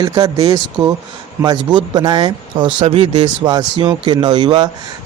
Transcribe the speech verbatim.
मिलकर देश को मजबूत बनाएं और सभी देशवासियों के नवयुवा